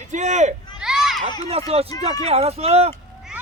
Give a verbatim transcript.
있지? 안 끝났어. 침착해. 알았어?